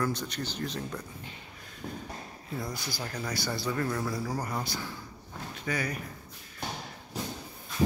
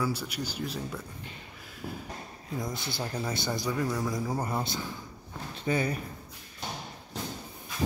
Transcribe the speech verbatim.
rooms that she's using, but you know, this is like a nice sized living room in a normal house. Today